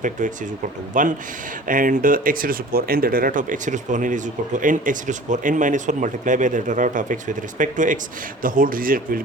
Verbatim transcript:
to x is equal to one, and uh, x raised to power n, the derivative of x raised to power n is equal to n x raised to power n minus one multiplied by the derivative of x with respect to x. The whole result will